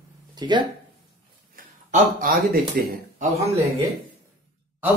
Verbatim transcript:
ठीक है। अब आगे देखते हैं, अब हम लेंगे